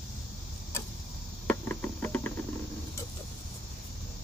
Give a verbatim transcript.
(no speech)